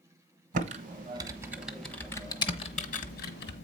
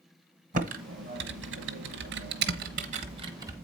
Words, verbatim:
(no speech)